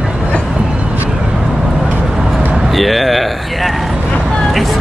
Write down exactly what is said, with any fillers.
Yeah. Yeah.